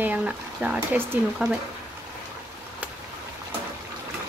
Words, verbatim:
यांना जा टेस्टी नुखाबाय